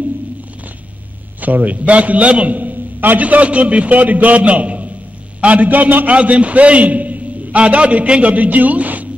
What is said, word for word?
Sorry. Verse eleven. And Jesus stood before the governor, and the governor asked him, saying, Art thou the king of the Jews?